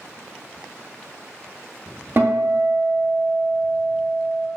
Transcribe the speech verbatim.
(no speech)